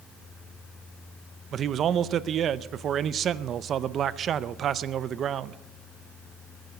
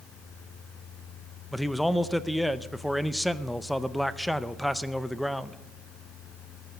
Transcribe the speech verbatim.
But he was almost at the edge before any sentinel saw the black shadow passing over the ground.